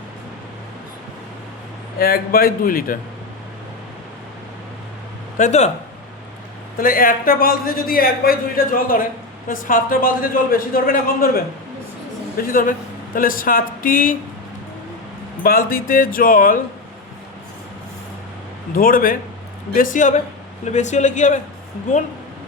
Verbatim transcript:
এক বাই দুই লিটার, তাই তো? তাহলে একটা বালতিতে যদি এক বাই দুই লিটার জল ধরে তাহলে সাতটা বালতিতে জল বেশি ধরবে না কম ধরবে? বেশি ধরবে। তাহলে সাতটি বালতিতে জল ধরবে, বেশি হবে। তাহলে বেশি হলে কী হবে? গুণ।